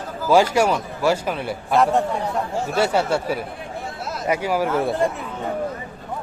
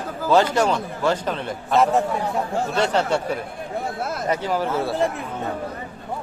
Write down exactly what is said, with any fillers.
বয়স কেমন? বয়স কেমন এলে? দুটাই চার দাঁত করে একই মাপের গরু আছে।